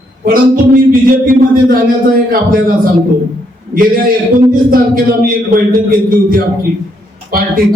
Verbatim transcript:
परंतु मी बीजेपी मध्ये जाण्याचा एक आपल्याला सांगतो, गेल्या एकोणतीस तारखेला मी एक बैठक घेतली होती आमची पार्टी